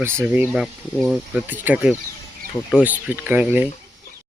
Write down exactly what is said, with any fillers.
और सभी बापू प्रतिष्ठा के फोटो फिट कर ले।